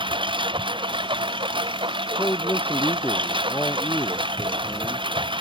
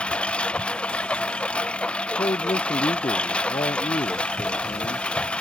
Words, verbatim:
Code looked legal all year for him.